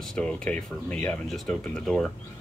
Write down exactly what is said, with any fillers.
still okay for me having just opened the door.